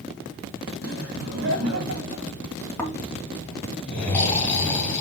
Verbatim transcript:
(no speech)